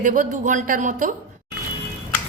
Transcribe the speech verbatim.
দেব দু ঘন্টার মতো।